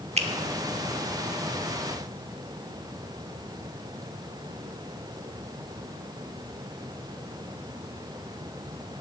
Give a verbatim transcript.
(no speech)